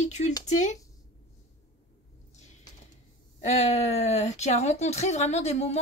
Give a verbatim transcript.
difficulté, euh, qui a rencontré vraiment des moments